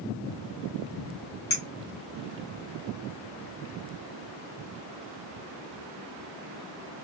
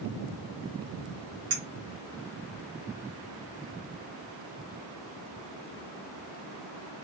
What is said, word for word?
(no speech)